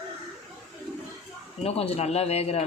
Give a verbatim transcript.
இன்னும் கொஞ்சம் நல்லா வேகிற